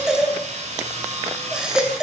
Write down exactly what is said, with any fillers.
(no speech)